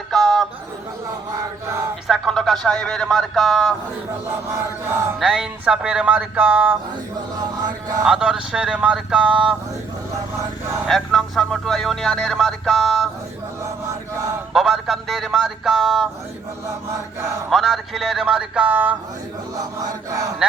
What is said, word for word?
ইসা খন্দকার সাহেবের মার্কা, ন্যায় ইনসাফের মার্কা, আদর্শের মার্কা, এক নং সালমটুয়া ইউনিয়নের মার্কা, বোবারকান্দির মার্কা, মনারখিলের মার্কা।